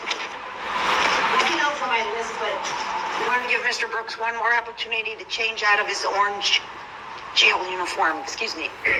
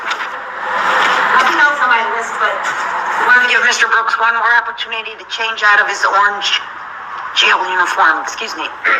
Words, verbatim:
Nothing else on my list, but we want to give Mister Brooks one more opportunity to change out of his orange jail uniform. Excuse me.